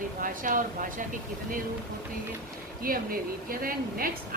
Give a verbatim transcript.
भाषा और भाषा के कितने रूप होते हैं ये हमने रीड किया था। नेक्स्ट